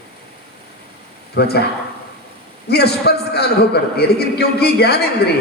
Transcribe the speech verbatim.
त्वचा ये स्पर्श का अनुभव करती है, लेकिन क्योंकि ज्ञान इंद्रिय